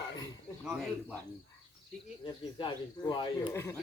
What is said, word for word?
นอนอยู่บ้าน เรียบกินได้กินกลัวอยู่